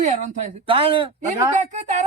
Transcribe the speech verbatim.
હેરાન થાય છે તાણ